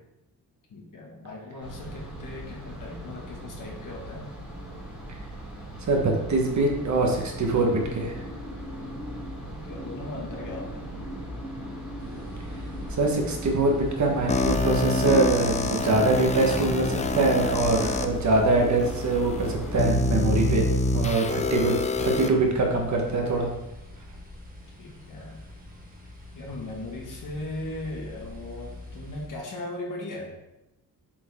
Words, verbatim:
ठीक है, type answer कितने कितना टाइप मतलब किस टाइप के होता है सर? बत्तीस बिट और सिक्सटी फोर बिट के। सर सिक्सटी फोर बिट का माइक्रो प्रोसेसर ज़्यादा डेटा स्टोर कर सकता है और ज़्यादा एड्रेस वो कर सकता है मेमोरी पे, और थर्टी थर्टी टू बिट का कम करता है थोड़ा। ठीक है यार, मेमोरी से वो तुमने कैश मेमोरी पढ़ी है?